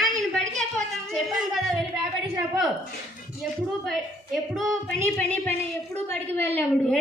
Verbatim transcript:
నేను బడికి పోతాను చెప్పాను కదా వెళ్ళి పేపర్ తీసిరాపో ఎప్పుడు ఎప్పుడు పని పని పని ఎప్పుడు బడికి వెళ్ళావు